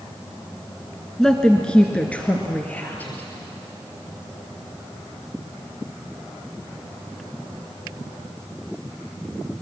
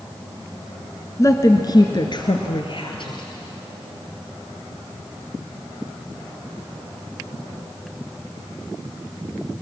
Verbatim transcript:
Let them keep their trumpery hat.